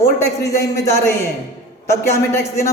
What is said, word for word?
poll tax resign में जा रहे हैं तब क्या हमें टैक्स देना